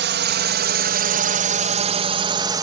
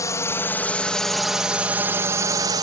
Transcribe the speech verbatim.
(no speech)